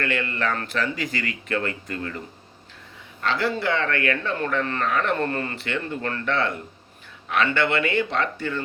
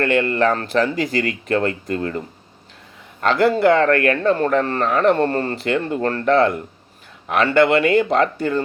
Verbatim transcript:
எல்லாம் சந்தி சிரிக்க வைத்துவிடும். அகங்கார எண்ணமுடன் ஆணவமும் சேர்ந்து கொண்டால் ஆண்டவனே பார்த்திருந்த